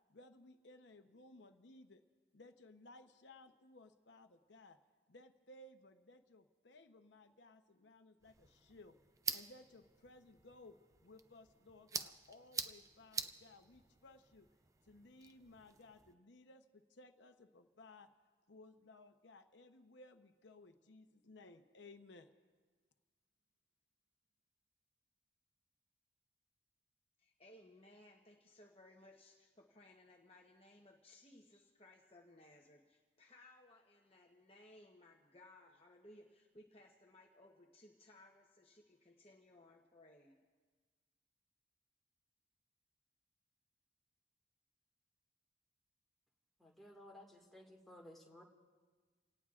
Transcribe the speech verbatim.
whether we in a room or leave it, let your light shine through us, Father God. Let favor, let your favor, my God, surround us like a shield. And let your presence go with us, Lord God, always, Father God. We trust you to lead, my God, to lead us, protect us, and provide for us, Lord God, everywhere we go in Jesus' name. Amen. Amen. Thank you so very much for praying in that mighty name of Jesus Christ of Nazareth. Power in that name, my God. Hallelujah. We pass the mic over to Tyra so she can continue on praying. Well, dear Lord, I just thank you for this room.